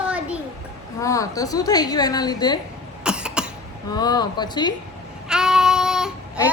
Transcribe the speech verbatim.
હા તો શું થઈ ગયું એના લીધે? હા પછી